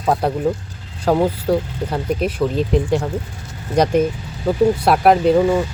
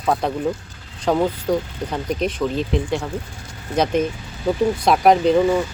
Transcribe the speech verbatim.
পাতাগুলো সমস্ত এখান থেকে সরিয়ে ফেলতে হবে, যাতে নতুন চাকার বেরোনো